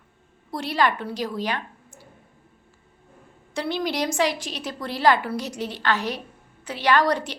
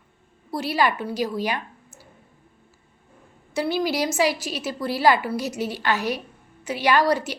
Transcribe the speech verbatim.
पुरी लाटून घेऊया। तर मी मीडियम साईजची इथे पुरी लाटून घेतलेली आहे। तर यावरती